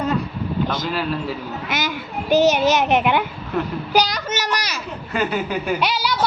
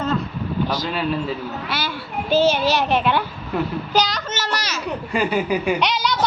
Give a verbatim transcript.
அப்படின்னு என்னன்னு தெரியுமா? தெரியாது. கேட்கறேன்.